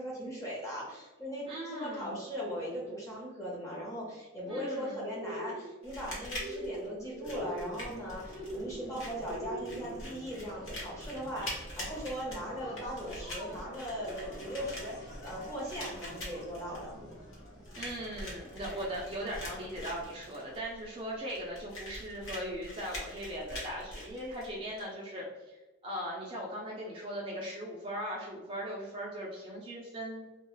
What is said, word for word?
它挺水的，就那次的考试，我一个读商科的嘛，然后也不会说特别难，你把那个知识点都记住了，然后呢，临时抱佛脚加深一下记忆，这样子考试的话，不说拿个八九十，拿个五六十，呃，过线还是可以做到的。嗯，那我的有点能理解到你说的，但是说这个呢就不适合于在我这边的大学，因为它这边呢就是，呃，你像我刚才跟你说的那个十五分、二十五分、六十分，就是平均分。